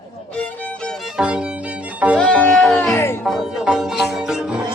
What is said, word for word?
Hey!